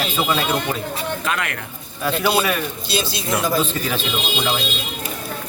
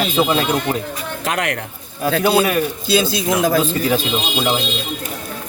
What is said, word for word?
একশো কানেকের উপরে। কারা এরা? তৃণমূলের দুষ্কৃতীরা ছিল, গুন্ডা বাহিনী।